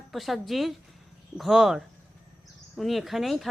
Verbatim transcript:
প্রসাদজির ঘর, উনি এখানেই